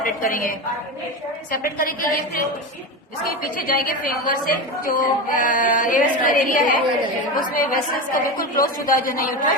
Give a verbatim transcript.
Separate करेंगे। Separate करके ये फिर इसके पीछे जाएंगे फिंगर से, जो एयरवेस्टर एरिया है उसमें वेसल्स का बिल्कुल क्लोज टू द यूट्रस